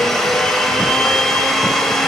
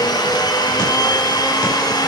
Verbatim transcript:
(no speech)